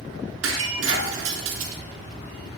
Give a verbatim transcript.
(no speech)